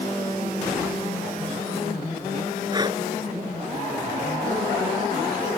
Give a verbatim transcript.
(no speech)